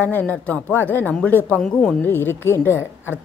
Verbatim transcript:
என்னன்னு அர்த்தம். அப்போ அதில் நம்மளுடைய பங்கும் ஒன்று இருக்குது என்று அர்த்தம்.